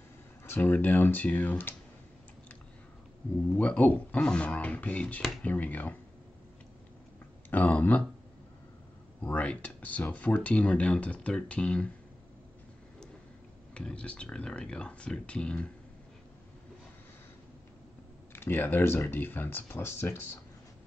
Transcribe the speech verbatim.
So we're down to, what? Oh, I'm on the wrong page. Here we go. Um, right. So fourteen, we're down to thirteen. Can I just, there we go, thirteen. Yeah, there's our defense, plus six.